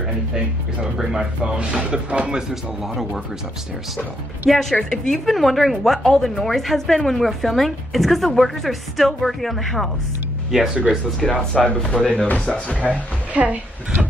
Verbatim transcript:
anything because I'm gonna bring my phone. But the problem is there's a lot of workers upstairs still. Yeah, sure. If you've been wondering what all the noise has been when we were filming, it's because the workers are still working on the house. Yeah, so Grace, let's get outside before they notice us, okay? Okay.